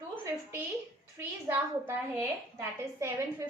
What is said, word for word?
to fifty three जा होता है दैट इज सेवन फिफ्टी